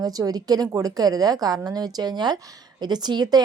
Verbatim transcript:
വെച്ച് ഒരിക്കലും കൊടുക്കരുത്. കാരണം എന്ന് വെച്ച് കഴിഞ്ഞാൽ ഇത് ചീത്ത